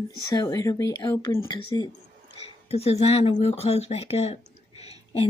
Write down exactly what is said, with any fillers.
So it'll be open because it, because the vinyl will close back up. And